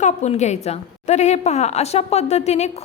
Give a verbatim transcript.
कापून घ्यायचा. तर हे पहा, अशा पद्धतीने